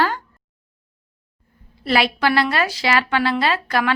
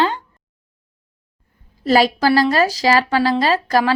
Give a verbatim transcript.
like பண்ணுங்க, share பண்ணுங்க, comment